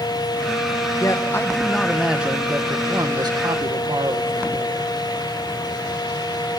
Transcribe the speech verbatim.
Yet I do not imagine that this one was copied or borrowed from him.